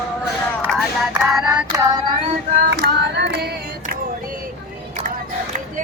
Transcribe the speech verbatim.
વાલા તારા ચરણ કમળ ને છોડી